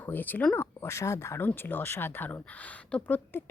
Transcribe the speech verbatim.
হয়েছিল না, অসাধারণ ছিল, অসাধারণ। তো প্রত্যেকটা